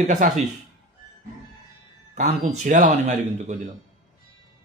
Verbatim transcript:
কাছে আসিস কান কোন ছিড়ালাম আমি মারি কিন্তু কই দিলাম